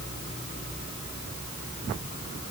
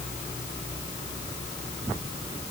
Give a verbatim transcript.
(no speech)